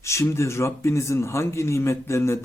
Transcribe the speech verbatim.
Şimdi Rabbinizin hangi nimetlerine